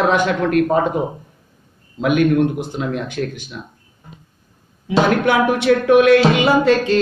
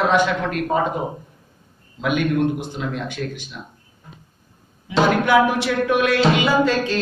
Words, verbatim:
రాసినటువంటి ఈ పాటతో మళ్ళీ మీ ముందుకు వస్తున్న మీ అక్షయ కృష్ణ. Money plant చెట్టోలే ఇల్లందెక్కి